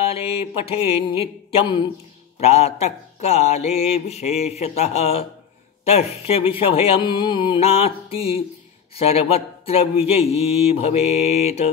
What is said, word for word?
काले पठे नित्यं प्रातः काले विशेषतः तस्य विषभयं नास्ति सर्वत्र विजयी भवेत्।